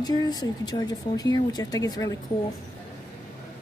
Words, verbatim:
So you can charge your phone here, which I think is really cool.